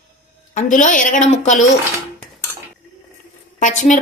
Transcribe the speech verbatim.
అందులో ఎర్రగడ్డ ముక్కలు, పచ్చిమిరప